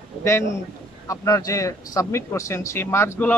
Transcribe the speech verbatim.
দেন আপনার যে সাবমিট করছেন সেই মার্কসগুলো